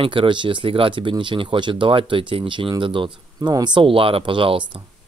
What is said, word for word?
Короче, если игра тебе ничего не хочет давать, то и тебе ничего не дадут. Ну, он Соулара, пожалуйста.